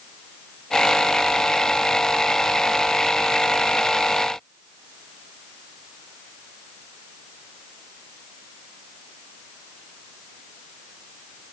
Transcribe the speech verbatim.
(no speech)